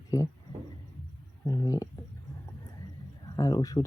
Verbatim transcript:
থাকে আমি আর ওষুধ